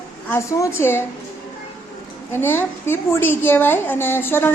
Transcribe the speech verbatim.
આ શું છે? એને પીપુડી કહેવાય અને શરણ